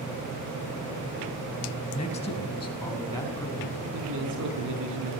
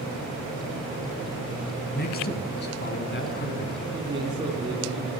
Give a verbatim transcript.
Next.